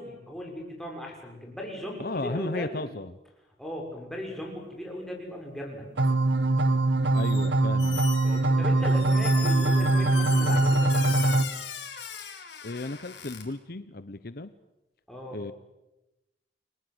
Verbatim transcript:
هو اللي بيدي طعم احسن. الجمبري الجامبو اه اهم حاجه طازه. اه الجمبري الجامبو الكبير قوي ده بيبقى مجمد. ايوه فاهم. طب انت الاسماك الاسماك مثلا إيه انا اكلت البولتي قبل كده. اه إيه